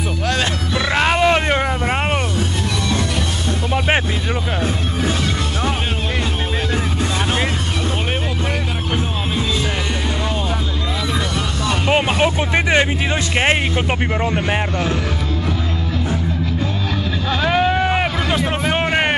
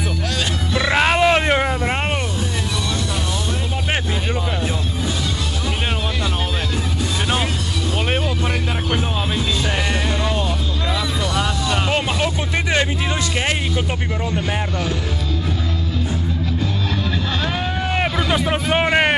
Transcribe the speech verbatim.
Bravo, Dio, bravo! Come al Beppe, ce lo fai? No, millecentonovantanove. Ah no, volevo prendere quello a ventisette, però... Oh, ma ho contento dei ventidue skate col topi peron de merda! Eh, brutto strozzone!